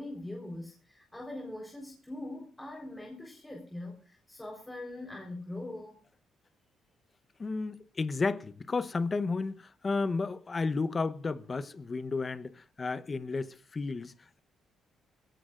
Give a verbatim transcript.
views, our emotions too are meant to shift, you know, soften and grow. Mm, exactly, because sometimes when um, I look out the bus window and uh, endless fields